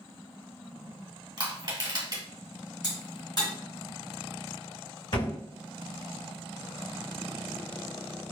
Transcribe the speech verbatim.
(no speech)